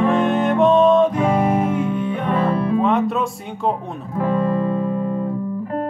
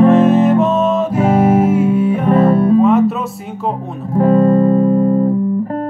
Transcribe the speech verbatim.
nuevo día. cuatro, cinco, uno.